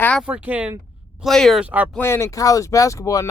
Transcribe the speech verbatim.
African players are playing in college basketball